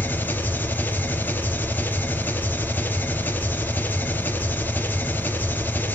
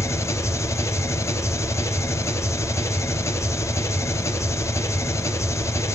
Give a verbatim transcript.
(no speech)